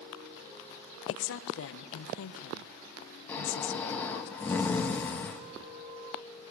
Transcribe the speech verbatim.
Except then in thinking, insisted